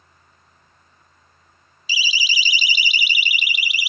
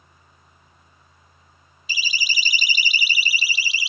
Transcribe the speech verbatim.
(no speech)